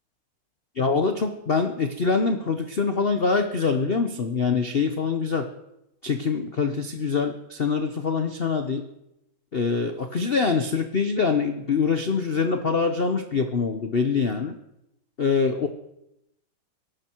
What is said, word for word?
Ya o da çok, ben etkilendim. Prodüksiyonu falan gayet güzel, biliyor musun? Yani şeyi falan güzel. Çekim kalitesi güzel. Senaryosu falan hiç fena değil. Ee, akıcı da, yani sürükleyici de, yani bir uğraşılmış, üzerine para harcanmış bir yapım oldu belli yani. Ee, o